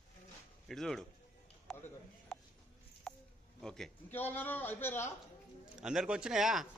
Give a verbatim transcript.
ఇటు చూడు. ఓకే, ఇంకేమన్నారు? అయిపోయారా? అందరికి వచ్చినాయా?